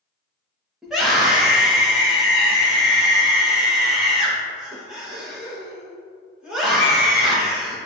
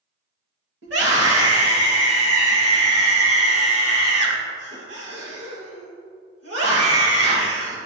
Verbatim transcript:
(no speech)